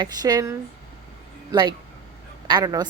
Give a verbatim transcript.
action, like, I don't know,